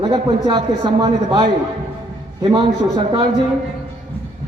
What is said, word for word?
नगर पंचायत के सम्मानित भाई हिमांशु सरकार जी,